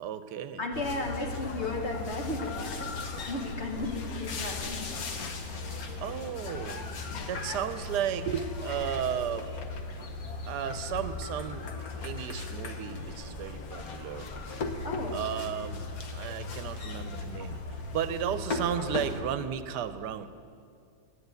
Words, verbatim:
Okay. అంటే Oh, that sounds like uh, uh, some some English movie which is very popular. Oh, Um, I cannot remember the name, but it also sounds like Run Mika Run.